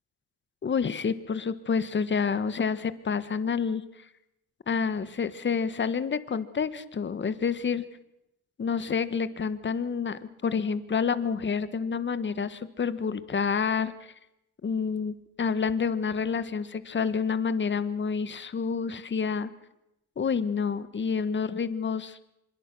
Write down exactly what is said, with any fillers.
Uy, sí, por supuesto, ya, o sea, se pasan al, a- se, se salen de contexto, es decir, no sé, le cantan, a- por ejemplo, a la mujer de una manera súper vulgar, mm, hablan de una relación sexual de una manera muy sucia, uy, no, y de unos ritmos